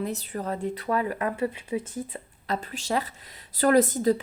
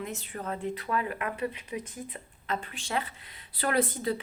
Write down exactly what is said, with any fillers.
On est sur des toiles un peu plus petites à plus cher sur le site de